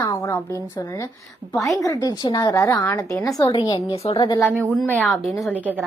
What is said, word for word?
ஆகணும் அப்படின்னு சொன்னு பயங்கர டென்ஷன் ஆகுறாரு ஆனந்த். என்ன சொல்றீங்க, நீங்க சொல்றது எல்லாமே உண்மையா அப்படின்னு சொல்லி கேக்குறாங்க.